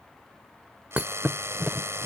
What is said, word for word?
(no speech)